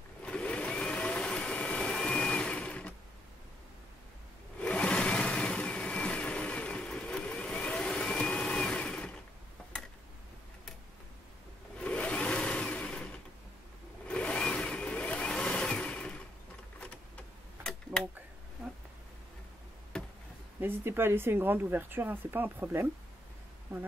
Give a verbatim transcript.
Donc, n'hésitez pas à laisser une grande ouverture, hein, c'est pas un problème. Voilà.